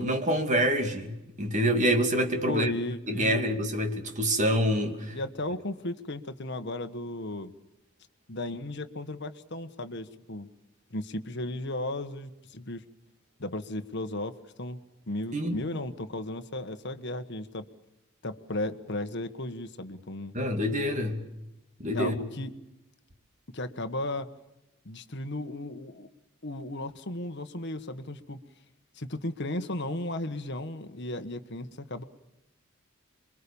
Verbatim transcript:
não converge, entendeu? E aí você vai ter Pô, problema e, de guerra, e você vai ter discussão. e até o conflito que a gente tá tendo agora do, da Índia contra o Paquistão, sabe? É, tipo, princípios religiosos, princípios, dá pra dizer, filosóficos, estão mil, mil e Sim, não, estão causando essa, essa guerra que a gente tá, tá pré, prestes a eclodir, sabe? Então, ah, doideira, é doideira. algo que, que acaba destruindo o, o, o nosso mundo, o nosso meio, sabe? Então, tipo, se tu tem crença ou não, a religião e a, e a crença acaba